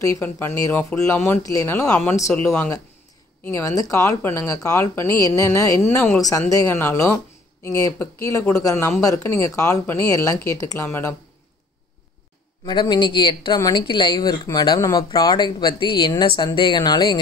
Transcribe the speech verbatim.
Refund பண்ணிடுவோம். Full amount இல்லைனாலும் amount சொல்லுவாங்க. நீங்கள் வந்து கால் பண்ணுங்கள். கால் பண்ணி என்னென்ன என்ன உங்களுக்கு சந்தேகனாலும் நீங்கள் இப்போ கீழே கொடுக்குற நம்பருக்கு நீங்கள் கால் பண்ணி எல்லாம் கேட்டுக்கலாம் மேடம். மேடம் இன்றைக்கி எட்டரை மணிக்கு லைவ் இருக்குது மேடம். நம்ம ப்ராடக்ட் பற்றி என்ன சந்தேகனாலும் எங்கள்